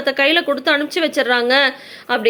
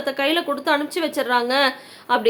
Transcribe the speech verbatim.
கையில் கொடுத்து அனுப்பிச்சி வச்சிடுறாங்க அப்படி